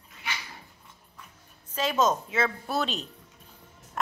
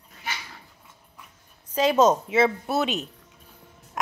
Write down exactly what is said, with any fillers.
Sable, you're a booty.